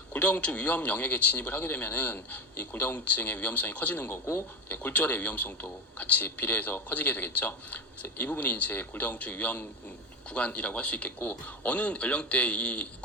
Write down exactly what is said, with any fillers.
골다공증 위험 영역에 진입을 하게 되면은 이 골다공증의 위험성이 커지는 거고 골절의 위험성도 같이 비례해서 커지게 되겠죠. 그래서 이 부분이 이제 골다공증 위험 구간이라고 할 수 있겠고, 어느 연령대 이